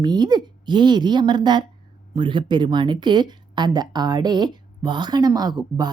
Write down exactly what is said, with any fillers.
மீது ஏறி அமர்ந்தார். முருகப்பெருமானுக்கு அந்த ஆடே வாகனமாகும்.